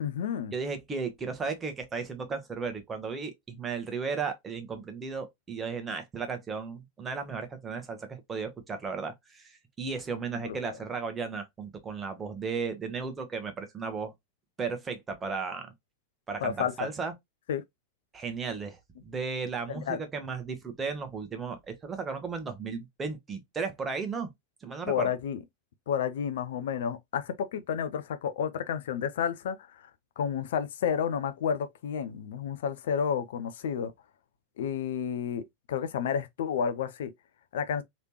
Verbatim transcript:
Yo Ujú. dije que quiero saber qué, qué está diciendo Canserbero. Y cuando vi Ismael Rivera, El Incomprendido, y yo dije, nada, esta es la canción, una de las mejores canciones de salsa que he podido escuchar, la verdad. Y ese homenaje que le hace Ragoyana junto con la voz de, de Neutro, que me parece una voz perfecta para, para Para cantar salsa. salsa, Sí, genial. De, de la genial. música que más disfruté en los últimos, eso lo sacaron como en dos mil veintitrés por ahí, ¿no? Si mal no Por recuerdo. allí, por allí más o menos. Hace poquito Neutro sacó otra canción de salsa con un salsero, no me acuerdo quién, es un salsero conocido. Y creo que se llama Eres tú o algo así. La can-